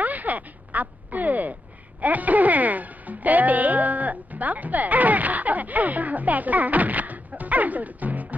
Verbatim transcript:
Appu baby bumper back